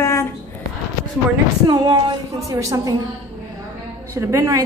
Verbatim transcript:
Bad. Some more nicks in the wall. You can see where something should have been right